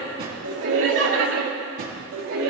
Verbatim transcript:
(no speech)